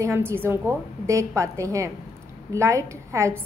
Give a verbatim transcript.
हम चीज़ों को देख पाते हैं। Light helps